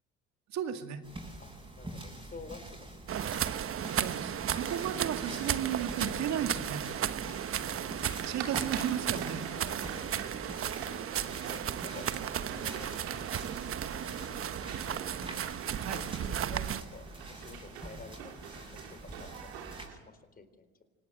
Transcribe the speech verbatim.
そうですね。なるほど、理想がってことですね。そうです。そこまではさすがにやっぱりいけないですよね。生活もしますからね。はい。仕事を変えられたりとか、もしくは経験上。